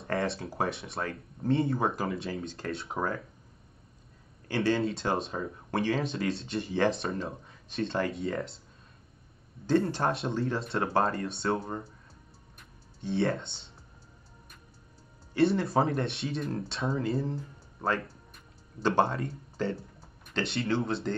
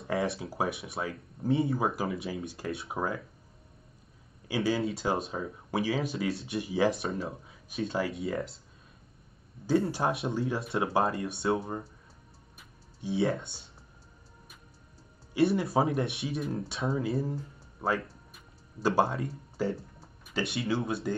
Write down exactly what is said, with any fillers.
asking questions like, me and you worked on the Jamie's case, correct? And then he tells her, when you answer these, just yes or no. She's like, yes. Didn't Tasha lead us to the body of Silver? Yes. Isn't it funny that she didn't turn in like the body that that she knew was dead?